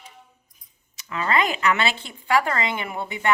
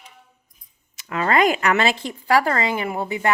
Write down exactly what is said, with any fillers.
All right, I'm going to keep feathering and we'll be back.